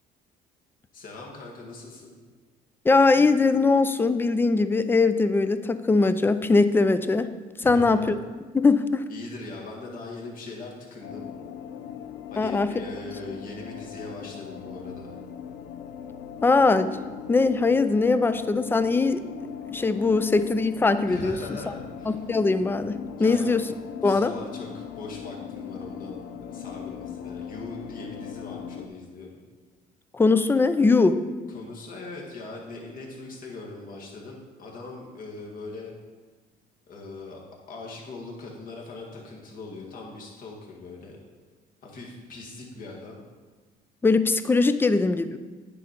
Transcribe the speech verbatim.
Selam kanka, nasılsın? Ya iyidir ne olsun bildiğin gibi evde böyle takılmaca, pineklemece. Sen ne yapıyorsun? İyidir ya, ben de daha yeni bir şeyler tıkındım. Aa, Hani afiyet eee, olsun. yeni bir diziye başladım bu arada. Aa, ne hayırdır neye başladın? Sen iyi şey bu sektörü iyi takip ediyorsun. Sen tavsiye alayım bari. Ne Ya izliyorsun bu bu ara? sıralar çok boş vaktim var, ondan sardım dizilere. You diye bir dizi varmış, onu izliyorum. Konusu ne? You. Konusu, evet ya, Ne- Netflix'te gördüm, başladım. Adam eee, böyle eee, aşık olduğu kadınlara falan takıntılı oluyor. Tam bir stalker böyle. Hafif pislik bir adam. Böyle psikolojik gerilim gibi.